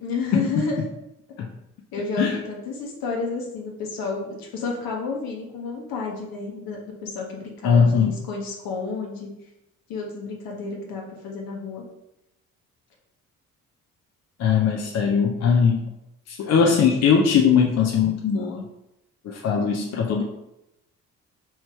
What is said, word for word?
Eu já ouvi tantas histórias assim do pessoal, tipo, eu só ficava ouvindo com vontade, né? Do, do pessoal que brincava de Aham. esconde-esconde, de outras brincadeiras que dava pra fazer na rua. Ai, mas sério, ai. Eu, assim, eu tive uma infância muito boa. Eu falo isso pra todo